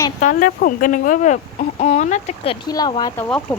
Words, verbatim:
ตอนแรกผมก็นึกว่าแบบอ๋อน่าจะเกิดที่ลาวาแต่ว่าผม